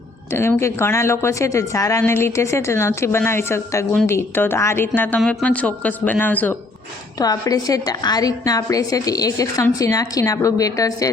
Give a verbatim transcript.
તો કેમ કે ઘણા લોકો છે તે ઝારાને લીધે છે તે નથી બનાવી શકતા ગુંદી, તો આ રીતના તમે પણ ચોક્કસ બનાવજો। તો આપણે છે તે આ રીતના આપણે છે તે એક એક ચમચી નાખીને આપણું બેટર છે